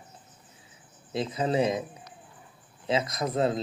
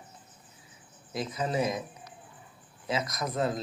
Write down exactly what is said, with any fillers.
এখানে এক হাজার